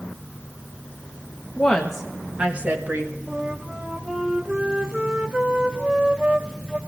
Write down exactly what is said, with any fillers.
Once, I said briefly.